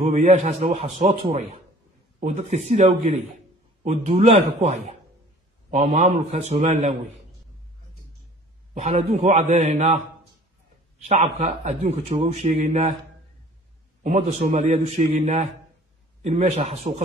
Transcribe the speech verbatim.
hoobayaashaasna waxa soo tuuraya oo dadka sida u gelaya oo duulaanka ku haya waa maamulka Soomaaliland way waxaan adduunka u cadeeynaa shacabka adduunka jooga u sheegaynaa ummadda Soomaaliyeed u sheegaynaa in meesha xasuuq